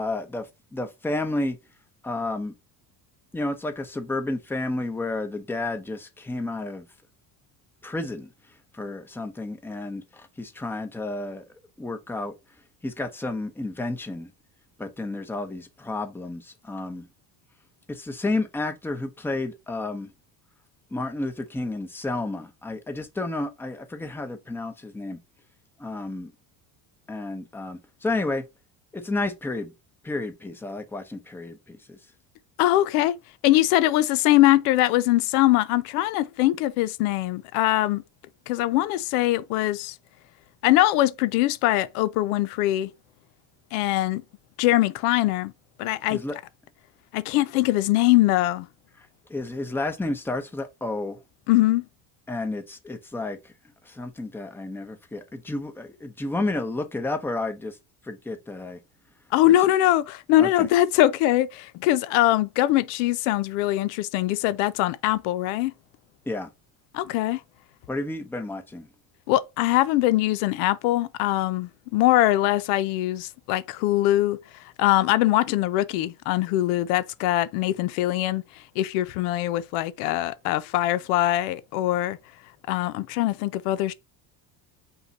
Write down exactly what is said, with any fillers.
Uh, the the family, um, you know, it's like a suburban family where the dad just came out of prison for something, and he's trying to work out. He's got some invention, but then there's all these problems. Um, it's the same actor who played um, Martin Luther King in Selma. I, I just don't know. I, I forget how to pronounce his name. Um, and um, so anyway, it's a nice period period piece. I like watching period pieces. Oh, okay. And you said it was the same actor that was in Selma. I'm trying to think of his name um, because I want to say it was, I know it was produced by Oprah Winfrey and Jeremy Kleiner, but I I, la- I can't think of his name though. His his last name starts with an O, mm-hmm. and it's it's like something that I never forget. Do you do you want me to look it up, or I just forget that I? Oh, no, no, no, no, no, okay. no, that's okay. Because um, Government Cheese sounds really interesting. You said that's on Apple, right? Yeah. Okay. What have you been watching? Well, I haven't been using Apple. Um, more or less, I use like Hulu. Um, I've been watching The Rookie on Hulu. That's got Nathan Fillion, if you're familiar with like a, a Firefly, or um, I'm trying to think of other